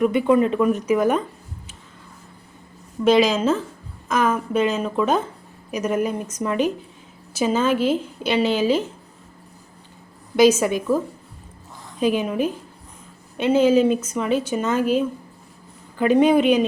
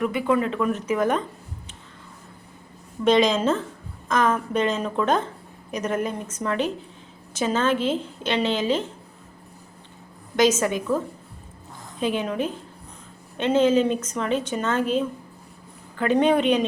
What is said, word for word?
ರುಬ್ಬಿಕೊಂಡು ಇಟ್ಕೊಂಡಿರ್ತೀವಲ್ಲ ಬೇಳೆಯನ್ನು, ಆ ಬೇಳೆಯನ್ನು ಕೂಡ ಇದರಲ್ಲೇ ಮಿಕ್ಸ್ ಮಾಡಿ ಚೆನ್ನಾಗಿ ಎಣ್ಣೆಯಲ್ಲಿ ಬೇಯಿಸಬೇಕು. ಹೇಗೆ ನೋಡಿ, ಎಣ್ಣೆಯಲ್ಲಿ ಮಿಕ್ಸ್ ಮಾಡಿ ಚೆನ್ನಾಗಿ ಕಡಿಮೆ ಉರಿಯನ್ನು